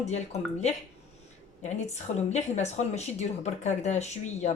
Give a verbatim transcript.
ديالكم مليح، يعني تسخنوا مليح الماء سخون، ماشي ديروه برك هكذا شويه